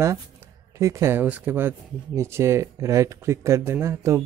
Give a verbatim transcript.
ठीक है। उसके बाद नीचे राइट क्लिक कर देना है तो